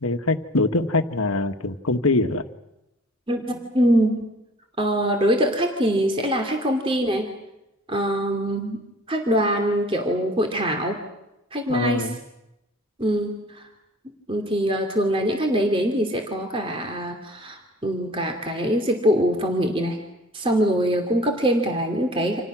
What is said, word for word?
Cái khách đối tượng khách là kiểu công ty rồi ạ. Ừ. Ờ, đối tượng khách thì sẽ là khách công ty này, ờm, khách đoàn kiểu hội thảo, khách Ờ, MICE. Ừ. Ừ, thì ờ, thường là những khách đấy đến thì sẽ có cả ừ, cả cái dịch vụ phòng nghỉ này, xong rồi cung cấp thêm cả những cái